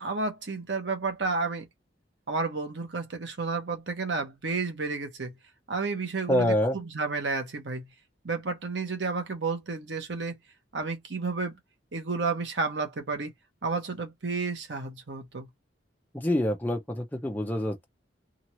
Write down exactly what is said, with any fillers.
আমার চিন্তার ব্যাপারটা আমি আমার বন্ধুর কাছ থেকে শোনার পর থেকে না বেশ বেড়ে গেছে। আমি বিষয়গুলো নিয়ে হ্যাঁ, খুব ঝামেলায় আছি ভাই। ব্যাপারটা নিয়ে যদি আমাকে বলতেন যে আসলে আমি কিভাবে এগুলো আমি সামলাতে পারি, আমার জন্য বেশ সাহায্য হতো। জি, আপনার কথা থেকে বোঝা যাচ্ছে